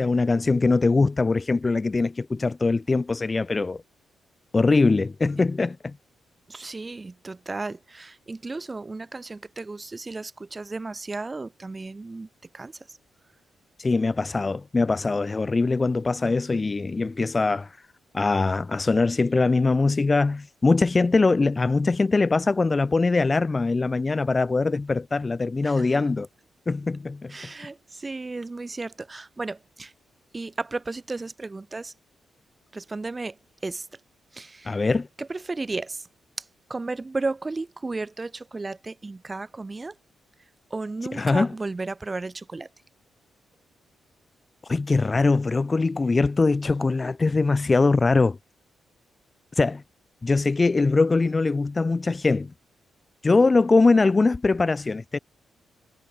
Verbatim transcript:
una canción que no te gusta, por ejemplo, la que tienes que escuchar todo el tiempo, sería, pero horrible. Sí, total. Incluso una canción que te guste, si la escuchas demasiado, también te cansas. Sí, me ha pasado, me ha pasado. Es horrible cuando pasa eso y, y empieza a, a sonar siempre la misma música. Mucha gente lo- le- a mucha gente le pasa cuando la pone de alarma en la mañana para poder despertar, la termina odiando. Sí, es muy cierto. Bueno, y a propósito de esas preguntas, respóndeme esta. A ver, ¿Qué preferirías? ¿Comer brócoli cubierto de chocolate en cada comida o nunca ya. volver a probar el chocolate? ¡Uy, qué raro! Brócoli cubierto de chocolate es demasiado raro. O sea, yo sé que el brócoli no le gusta a mucha gente. Yo lo como en algunas preparaciones.